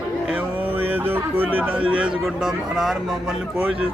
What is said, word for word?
మేము ఏదో కూలి నాలు చేసుకుంటాం, మా నాన్న మమ్మల్ని పోషిస్తాం.